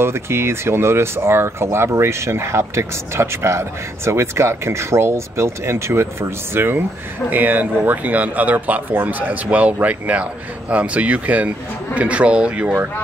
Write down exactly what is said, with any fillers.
Below the keys, you'll notice our Collaboration Haptics touchpad. So it's got controls built into it for Zoom, and we're working on other platforms as well right now. Um, so you can control your